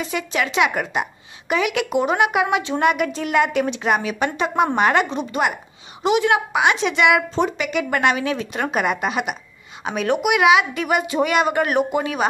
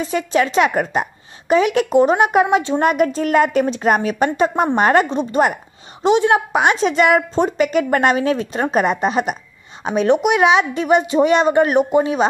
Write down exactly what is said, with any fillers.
વિશે ચર્ચા કરતા કહેલ કે કોરોના કાળમાં જૂનાગઢ જિલ્લા તેમજ ગ્રામ્ય પંથકમાં મારા ગ્રુપ દ્વારા રોજના પાંચ હજાર ફૂડ પેકેટ બનાવીને વિતરણ કરાતા હતા. અમે લોકોએ રાત દિવસ જોયા વગર લોકોની